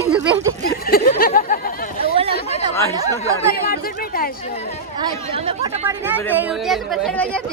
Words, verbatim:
photo પાડી